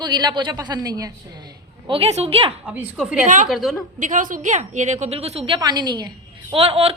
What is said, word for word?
को गीला पोछा पसंद नहीं है। हो गया, सूख गया। अब इसको फिर ऐसे कर दो ना, दिखाओ सूख गया। ये देखो बिल्कुल सूख गया, पानी नहीं है। और और